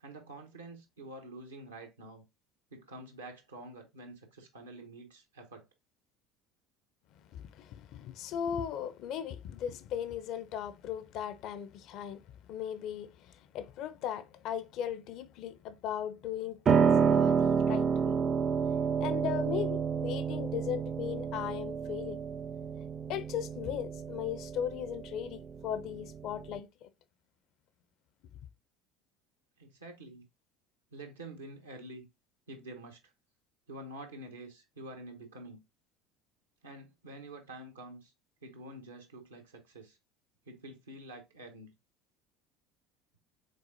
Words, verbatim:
And the confidence you are losing right now, it comes back stronger when success finally meets effort. So maybe this pain isn't a proof that I'm behind. Maybe it proved that I care deeply about doing things uh, the right way. And uh, maybe waiting doesn't mean I am failing. It just means my story isn't ready for the spotlight yet. Exactly. Let them win early if they must. You are not in a race, you are in a becoming. And when your time comes, it won't just look like success, it will feel like earned.